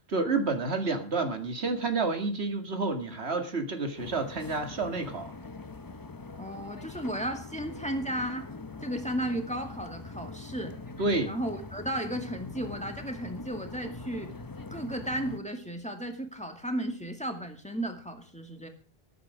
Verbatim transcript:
就日本的它两段嘛，你先参加完一阶一 U 之后，你还要去这个学校参加校内考。哦，就是我要先参加这个相当于高考的考试，对，然后我得到一个成绩，我拿这个成绩我再去各个单独的学校再去考他们学校本身的考试，是这样。